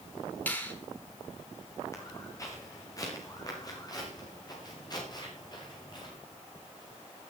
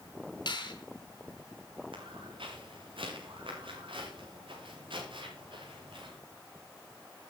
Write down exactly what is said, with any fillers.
(no speech)